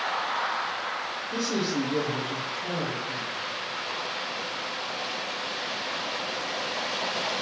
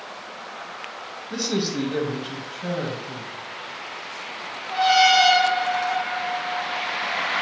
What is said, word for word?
This is the image of charity.